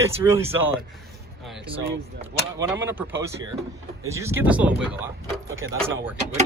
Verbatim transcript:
It's really solid. All right, so what, what I'm gonna propose here is you just give this a little wiggle, huh? Okay, that's not working. Wiggle.